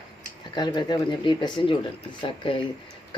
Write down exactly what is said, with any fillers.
தக்காளி பழத்தை கொஞ்சம் இப்படி பிசைஞ்சு விடணும். சக்க